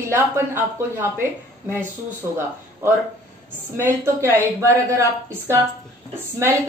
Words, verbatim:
गीलापन आपको यहाँ पे महसूस होगा। और स्मेल तो क्या, एक बार अगर आप इसका स्मेल